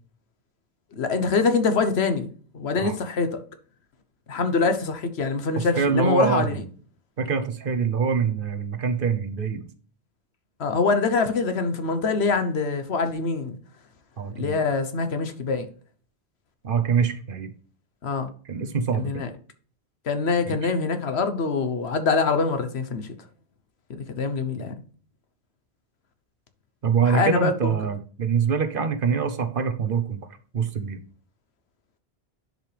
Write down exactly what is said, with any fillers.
لا انت خليتك انت في وقت تاني وبعدين جيت اه. صحيتك. الحمد لله عرفت اصحيك يعني، ما فنشكش التصحيح اللي انما هو راح هو عليه. فاكر التصحيح اللي هو من من مكان تاني من بعيد. اه هو انا ده كان على فكره، ده كان في المنطقه اللي هي عند فوق على اليمين، اه اللي تمام. هي اسمها كمشك باين. اه كمشك تقريبا. اه كان اسمه كان صعب كده. هناك. كان نايم كان نايم ماشي. هناك على الارض وعدى عليه عربيه مرتين في الشتاء. كده كانت ايام جميله يعني. طب وعلى وحققنا كده بقى انت الكونكر. بالنسبة لك يعني كان ايه أصعب حاجة في موضوع الكونكور وسط الجيم؟